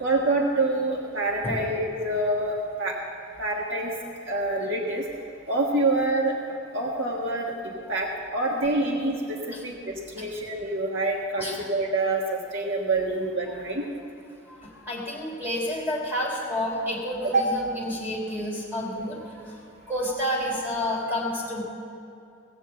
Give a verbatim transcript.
Forgot to prioritize, uh, pri- prioritize uh, list of your of our impact. Are there any specific destination you had considered uh, sustainable in Bahrain? I think places that have strong ecotourism initiatives are good. Costa Rica comes to